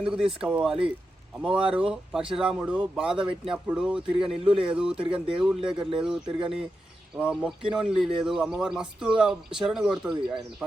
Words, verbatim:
ఎందుకు తీసుకోవాలి? అమ్మవారు పరశురాముడు బాధ పెట్టినప్పుడు తిరగని ఇల్లు లేదు, తిరగని దేవుళ్ళ దగ్గర లేదు, తిరగని మొక్కినోళ్ళు లేదు. అమ్మవారు మస్తుగా శరణు కోరుతుంది ఆయన.